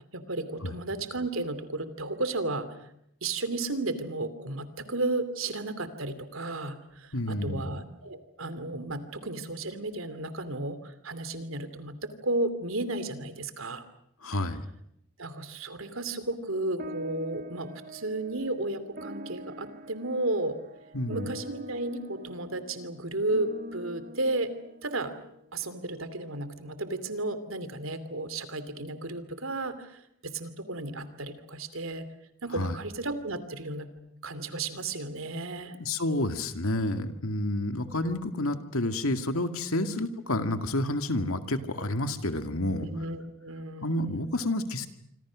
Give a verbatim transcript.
やっぱりこうはい。友達関係のところって保護者は一緒に住んでても、こう全く知らなかったりとか、うーあとは、ん。ね、あの、ま、特にソーシャルメディアの中の話になると全くこう見えないじゃないですか。はい。だからそれがすごくこう、ま、普通に親子関係があっても、うー昔みん。たいにこう友達のグループで、ただ遊んでるだけではなくて、また別の何かね、こう社会的なグループが別のところにあったりとかして、なんか分かりはい。づらくなってるような感じはしますよね。そうですね。うーん、分かりにくくなってるし、それを規制するとか、なんかそういう話も、ま、結構ありますけれども、うーあんま、ん。僕はそんなきす